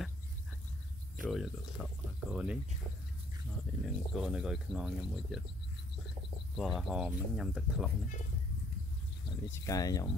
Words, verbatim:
cô cho tụi sọc là cô ní những cô này gọi non như một dịch và hòm nó nhằm tật lỏng này đi sky nhộng